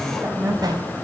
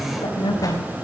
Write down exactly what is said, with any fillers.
Nothing.